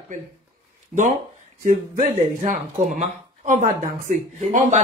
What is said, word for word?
Donc, je veux les gens encore, maman. On va danser. On va